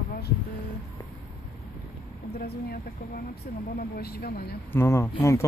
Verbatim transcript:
żeby od razu nie atakowała na psy, no bo ona była zdziwiona, nie? No, no, no to